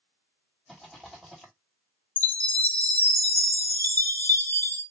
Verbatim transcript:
(no speech)